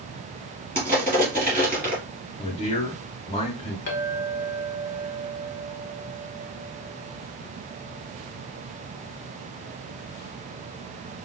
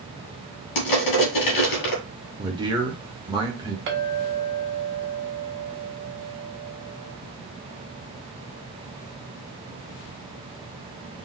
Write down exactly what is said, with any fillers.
My dear, my opinion.